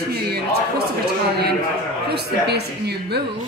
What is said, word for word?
New Year, it's plus the battalion, plus the basic new rules.